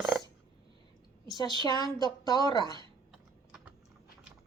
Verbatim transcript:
Isa siyang doktora.